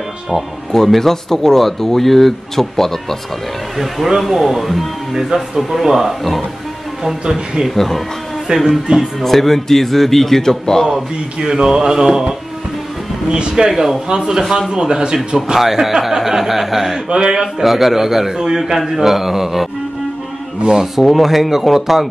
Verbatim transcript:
あ、これ目指すところはどういうチョッパーだったんですかね。いや、これはもう目指すところは、うん、本当にセブンティーズのセブンティーズ ビー 級チョッパー、 ビー 級のあの西海岸を半袖半ズボンで走るチョッパー。はいはいはいはいはいわかりますかね。わかるわかる。そういう感じの、うんうんうん、まあその辺がこのタン